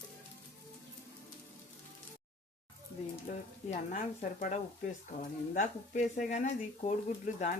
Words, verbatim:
దీంట్లో ఈ అన్నానికి సరిపడా ఉప్పు వేసుకోవాలి. ఇందాక ఉప్పు వేసే కానీ అది కోడిగుడ్లు దాని